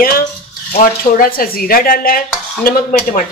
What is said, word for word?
और थोड़ा सा जीरा डाला है, नमक में टमाटर